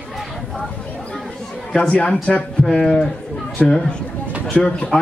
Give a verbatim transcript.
Gaziantep uh, Turk, Turk